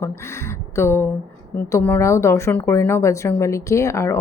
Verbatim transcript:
তো তোমরাও দর্শন করে নাও বজরংবলীকে। আর